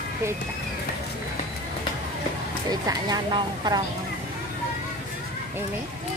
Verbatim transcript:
becak becaknya nongkrong ini